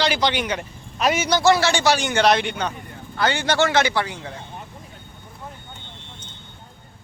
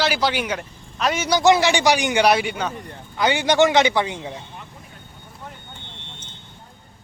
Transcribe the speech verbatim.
ગાડી પાર્કિંગ કરે? આવી રીતના કોણ ગાડી પાર્કિંગ કરે? આવી રીતના આવી રીતના કોણ ગાડી પાર્કિંગ કરે?